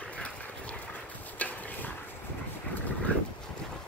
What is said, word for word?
(no speech)